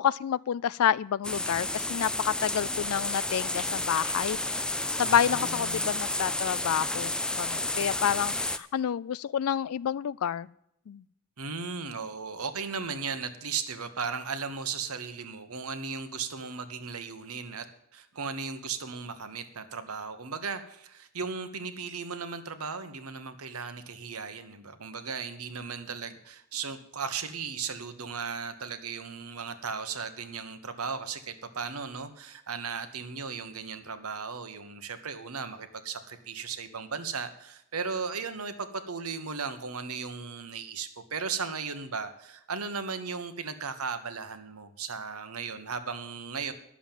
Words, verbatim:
Kasing mapunta sa ibang lugar kasi napakatagal ko ng natenga sa bahay. Sa bahay lang kasi ako 'di ba nagtatrabaho, gano'n. Kaya parang ano, gusto ko ng ibang lugar. Hmm. Hmm, oo. Okey naman 'yan at least 'di ba parang alam mo sa sarili mo kung ano yung gusto mong maging layunin at kung ano yung gusto mong makamit na trabaho. Kumbaga, yung pinipili mo naman trabaho hindi mo naman kailangan ikahiya 'yan, 'di ba? Kumbaga hindi naman talag so actually saludo nga talaga yung mga tao sa ganyang trabaho kasi kahit papaano 'no, ah, na-attain niyo yung ganyang trabaho. Yung siyempre una makipagsakripisyo sa ibang bansa pero ayun 'no, ipagpatuloy mo lang kung ano yung naiisip mo. Pero sa ngayon ba, ano naman yung pinagkakaabalahan mo sa ngayon habang ngayon